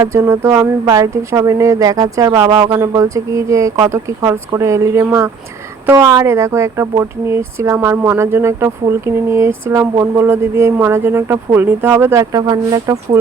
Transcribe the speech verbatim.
জন্য। তো আমি বাড়ি থেকে সব এনে দেখাচ্ছি, আর বাবা ওখানে বলছে কি যে কত কি খরচ করে এলি রে মা। তো আর এ দেখো একটা বটি নিয়ে এসেছিলাম, আর মনার জন্য একটা ফুল কিনে নিয়ে এসেছিলাম। বোন বললো দিদি এই মনার জন্য একটা ফুল নিতে হবে, তো একটা ফাইনালি একটা ফুল